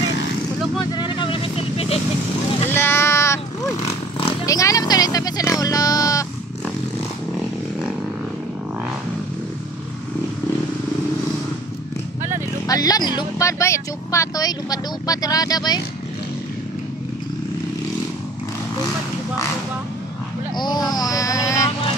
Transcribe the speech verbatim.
Kulong ko, dala ka wala may selfie. Ala. Uy. Inga naman to rin tapos sila ulo. Ala nilupad. Ala nilupad ba? Chupa to eh. Lupad-lupad rada ba eh. Lupad, diba? Diba? Oh.